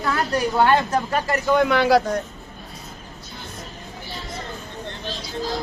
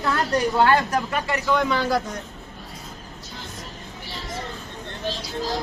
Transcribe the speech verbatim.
कहाँ थे वहाँ सबका करके वही मांगत है।